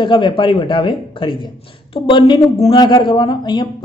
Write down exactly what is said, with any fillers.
टका वेपारी वटावे खरीद्या। तो बंनेनो गुणाकार करवानो। अहींया